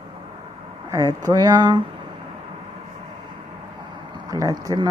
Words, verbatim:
È to ya platinum